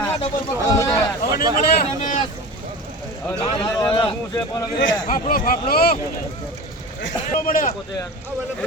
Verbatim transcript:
ફાફડો ફાફડો